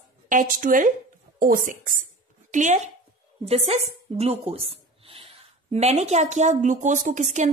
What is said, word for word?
H twelve O six. Clear? This is glucose. मैंने क्या किया, ग्लूकोज को किसके